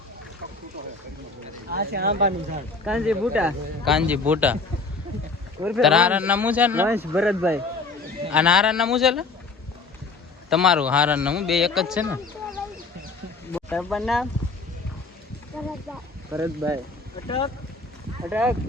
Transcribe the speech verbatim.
આ છે આંબાનું ઝાડ કાંજી બુટા કાંજી બુટા તારા નામ છે ને વંશ ભરતભાઈ આ નારા નામ છે ને તમારું હારા નામ બે એક જ છે ને તમારું નામ ભરતભાઈ અટક અટક